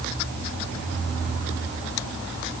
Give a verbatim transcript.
(no speech)